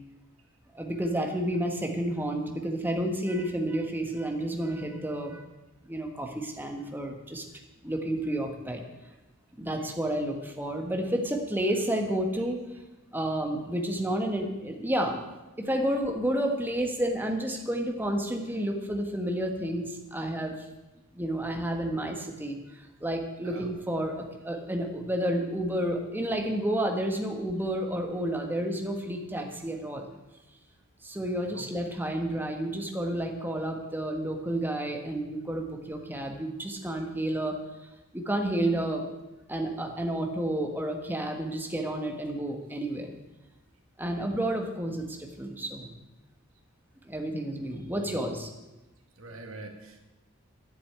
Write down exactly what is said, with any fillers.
uh, because that will be my second haunt. Because if I don't see any familiar faces, I'm just going to hit the, you know, coffee stand for just looking preoccupied. That's what I look for. But if it's a place I go to, um, which is not an, yeah, if I go to go to a place and I'm just going to constantly look for the familiar things I have, you know, I have in my city, like looking for a, a, an, whether an Uber in like in Goa, there is no Uber or Ola, there is no fleet taxi at all. So you're just left high and dry. You just got to like call up the local guy and you got to book your cab. You just can't hail a, you can't hail a, an, a, an auto or a cab and just get on it and go anywhere. And abroad, of course, it's different. So everything is new. What's yours? Right, right.